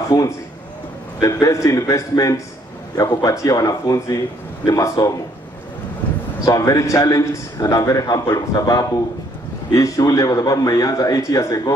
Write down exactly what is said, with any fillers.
Wanafunzi, the best investment ya kupatia wanafunzi ni masomo. So I'm very challenged and I'm very humble kwa sababu hii shule kwa sababu mmeianza eight years ago